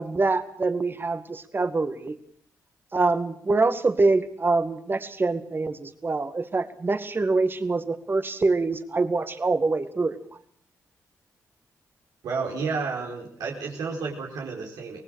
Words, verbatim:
that, then we have Discovery. Um, we're also big um, Next Gen fans as well. In fact, Next Generation was the first series I watched all the way through. Well, yeah, um, it sounds like we're kind of the same